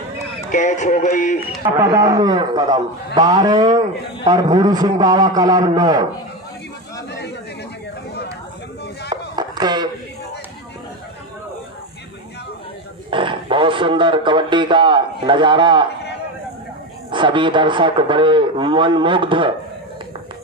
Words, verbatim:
Catch हो गई। कदम कदम बारह और भूरी सिंह बाबा कलम नौ। बहुत सुंदर कबड्डी का नजारा, सभी दर्शक बड़े मनमुग्ध